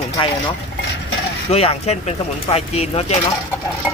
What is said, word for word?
มุนไพรอะเนาะตัวอย่างเช่นเป็นสมุนไพรจีนเนาะเจ๊เนาะ